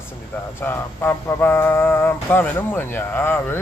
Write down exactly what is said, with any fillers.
자, 빰빠밤. 다음에는 뭐냐?